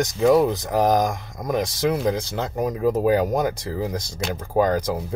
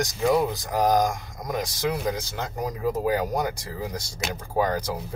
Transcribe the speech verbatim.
this goes. Uh, I'm going to assume that it's not going to go the way I want it to, and this is going to require its own